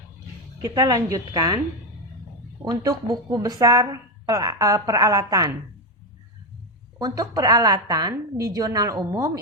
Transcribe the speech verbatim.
Kita lanjutkan untuk buku besar peralatan. Untuk peralatan di jurnal umum